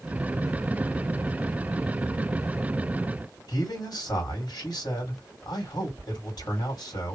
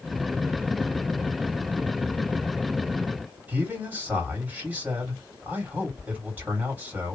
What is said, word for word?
Heaving a sigh, she said, "I hope it will turn out so."